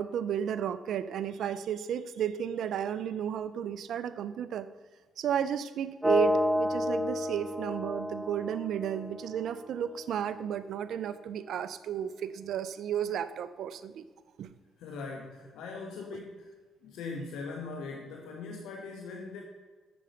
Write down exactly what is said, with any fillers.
to build a rocket, and if I say six, they think that I only know how to restart a computer. So I just pick eight, which is like the safe number, the golden middle, which is enough to look smart but not enough to be asked to fix the C E O's laptop personally. Right. I also pick same seven or eight. The funniest part is when they